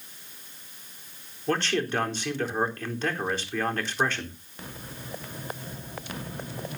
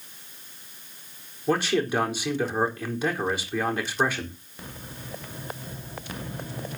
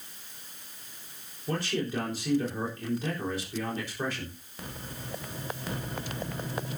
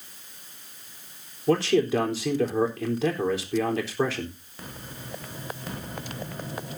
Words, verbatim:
What she had done seemed to her indecorous beyond expression.